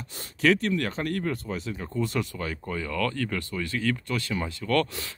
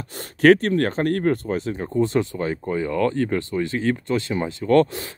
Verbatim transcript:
개띠는 약간의 이별수가 있으니까 구설수가 있고요. 이별수 의식 입 조심하시고,